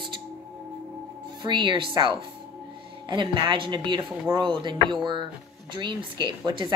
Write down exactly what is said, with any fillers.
free yourself and imagine a beautiful world in your dreamscape. What does that